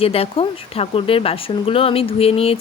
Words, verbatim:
যে দেখো ঠাকুরের বাসনগুলো আমি ধুয়ে নিয়েছি।